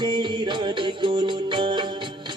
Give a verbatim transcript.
সেই রাত গোনা